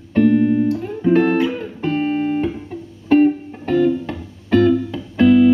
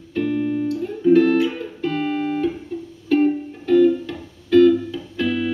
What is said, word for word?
(no speech)